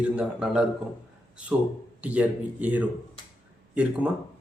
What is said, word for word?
இருந்தால் நல்லாயிருக்கும். So TRP ஏறும் இருக்குமா?